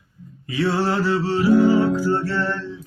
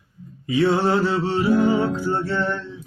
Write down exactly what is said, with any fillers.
Yalanı bırak da gel